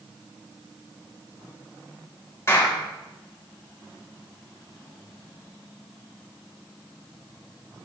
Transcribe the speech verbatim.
(no speech)